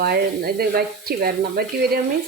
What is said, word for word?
ഇത് വറ്റി വരണം. വറ്റി വരിക മീൻസ്